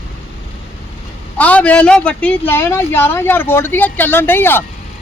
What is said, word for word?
ਆ ਵੇਖ ਲੋ ਵੱਡੀ ਲਾਈਨ ਆ ਗਿਆਰਾਂ ਹਜ਼ਾਰ ਵੋਲਟ ਦੀ ਆ, ਚੱਲਣ ਡਈ ਆ।